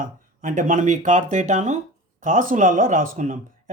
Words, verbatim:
అంటే మనం ఈ కాట్ తీటాను కాసులలో రాసుకున్నాం.